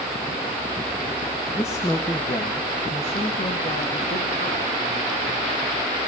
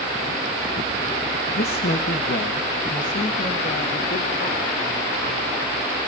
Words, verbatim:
This local brand is a simple but effective.